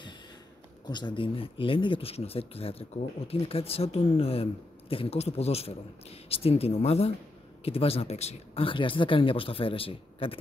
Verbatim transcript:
Κωνσταντίνε, λένε για το σκηνοθέτη του θεατρικό ότι είναι κάτι σαν τον ε, τεχνικό στο ποδόσφαιρο. Στείνει την ομάδα και τη βάζει να παίξει. Αν χρειαστεί θα κάνει μια προσταφαίρεση. Κάτι